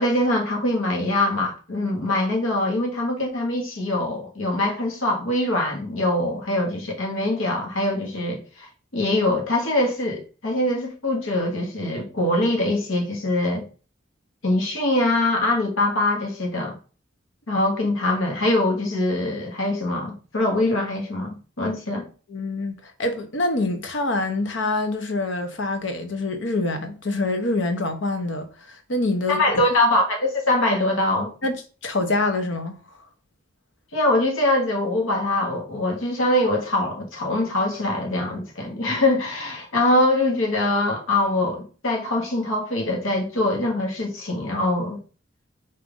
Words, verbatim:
再加上他会买呀，买嗯买那个，因为他们跟他们一起有有 Microsoft 微软，有还有就是 Nvidia，还有就是也有他现在是他现在是负责就是国内的一些就是腾讯呀、阿里巴巴这些的，然后跟他们还有就是还有什么，除了微软还有什么忘记了。嗯，哎不，那你看完他就是发给就是日元，就是日元转换的，那你的三百多刀吧，反正是三百多刀。那吵架了是吗？对呀，我就这样子，我我把它，我我就相当于我吵了，吵我们吵起来了这样子感觉，然后就觉得啊，我在掏心掏肺的在做任何事情，然后